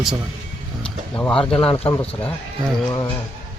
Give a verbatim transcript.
ನಾವು ಆರು ಜನ ಅಣ್ಣ ತಮ್ಮರು ಸರ